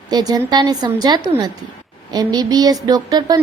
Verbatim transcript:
તે જનતાને સમજાતું નથી. એમબીબીએસ ડૉક્ટર પણ